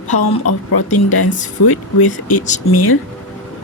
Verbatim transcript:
pound of protein dense food with each meal.